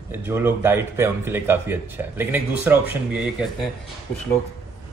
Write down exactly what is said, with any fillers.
जो लोग डाइट पे हैं उनके लिए काफ़ी अच्छा है। लेकिन एक दूसरा ऑप्शन भी है, ये कहते हैं कुछ लोग